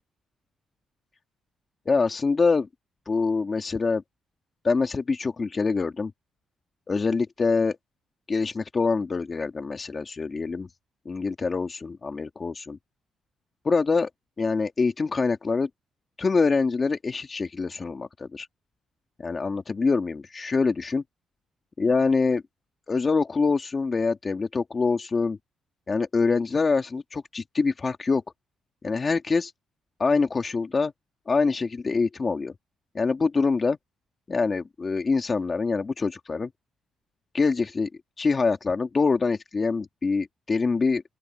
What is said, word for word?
Ya aslında bu mesela ben mesela birçok ülkede gördüm. Özellikle gelişmekte olan bölgelerden mesela söyleyelim. İngiltere olsun, Amerika olsun. Burada yani eğitim kaynakları tüm öğrencilere eşit şekilde sunulmaktadır. Yani anlatabiliyor muyum? Şöyle düşün. Yani özel okul olsun veya devlet okulu olsun. Yani öğrenciler arasında çok ciddi bir fark yok. Yani herkes aynı koşulda aynı şekilde eğitim alıyor. Yani bu durumda yani e, insanların yani bu çocukların gelecekteki hayatlarını doğrudan etkileyen bir derin bir